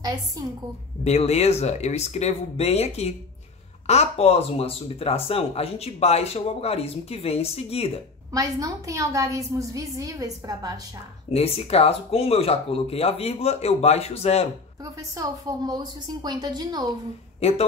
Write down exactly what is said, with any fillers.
É cinco. Beleza, eu escrevo bem aqui. Após uma subtração, a gente baixa o algarismo que vem em seguida. Mas não tem algarismos visíveis para baixar. Nesse caso, como eu já coloquei a vírgula, eu baixo zero. Professor, formou-se o cinquenta de novo. Então,